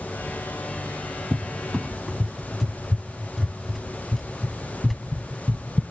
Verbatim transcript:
(no speech)